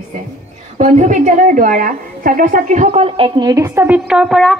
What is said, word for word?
বন্ধু বিদ্যালয়ৰ দ্বাৰা ছাত্ৰ ছাত্ৰীসকল এক নিৰ্দিষ্ট বৃত্তৰ পৰা